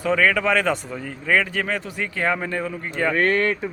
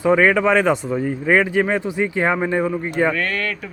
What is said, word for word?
ਸੋ rate ਬਾਰੇ ਦੱਸ ਦਿਓ ਜੀ। ਰੇਟ ਜਿਵੇਂ ਤੁਸੀਂ ਕਿਹਾ, ਮੈਨੇ ਤੁਹਾਨੂੰ ਕੀ ਕਿਹਾ ਰੇਟ